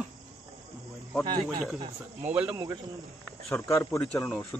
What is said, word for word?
মোবাইলটা মুখের সামনে সরকার পরিচালনা